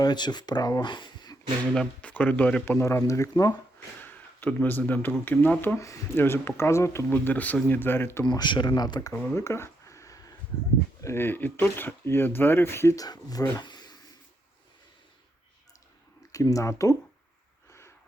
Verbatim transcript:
Вправо ми знайдемо в коридорі панорамне вікно. Тут ми знайдемо таку кімнату. Я вже показував, тут будуть розсувні двері, тому ширина така велика. І, і тут є двері, вхід в кімнату.